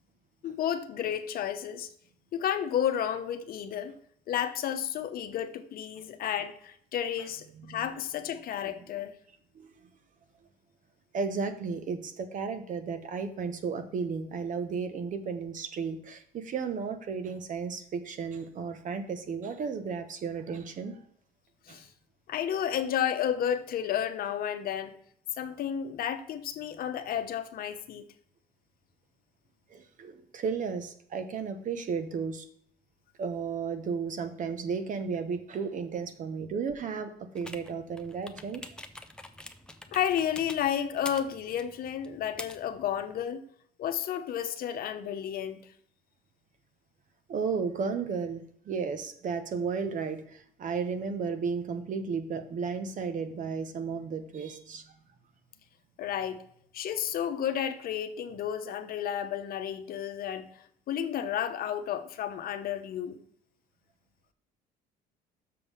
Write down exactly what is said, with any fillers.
Both great choices. You can't go wrong with either. Labs are so eager to please, and terriers have such a character. Exactly, it's the character that I find so appealing. I love their independent streak. If you're not reading science fiction or fantasy, what else grabs your attention? I do enjoy a good thriller now and then, something that keeps me on the edge of my seat. Thrillers, I can appreciate those, uh, though sometimes they can be a bit too intense for me. Do you have a favorite author in that genre? I really like uh, Gillian Flynn, that is a Gone Girl, was so twisted and brilliant. Oh, Gone Girl. Yes, that's a wild ride. I remember being completely b- blindsided by some of the twists. Right. She's so good at creating those unreliable narrators and pulling the rug out of, from under you.